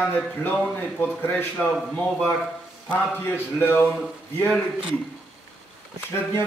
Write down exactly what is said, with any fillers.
plony podkreślał w mowach papież Leon Wielki. W średniowieczu